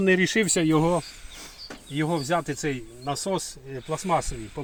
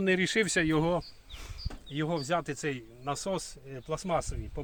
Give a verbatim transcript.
Не рішився його, його взяти, цей насос пластмасовий.